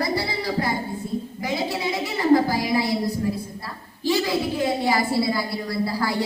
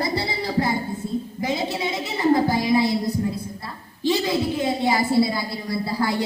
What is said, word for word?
ಭಗವಂತನನ್ನು ಪ್ರಾರ್ಥಿಸಿ ಬೆಳಕಿನೆಡೆಗೆ ನಮ್ಮ ಪಯಣ ಎಂದು ಸ್ಮರಿಸುತ್ತಾ ಈ ವೇದಿಕೆಯಲ್ಲಿ ಆಸೀನರಾಗಿರುವಂತಹ